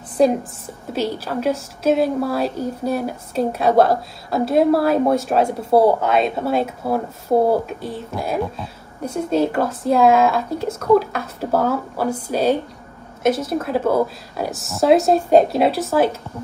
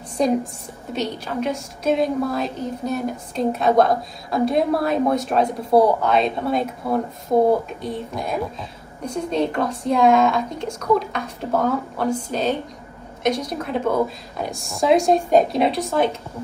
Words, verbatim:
since the beach. I'm just doing my evening skincare. Well, I'm doing my moisturiser before I put my makeup on for the evening. This is the Glossier, I think it's called After Balm, honestly. It's just incredible, and it's so, so thick, you know, just like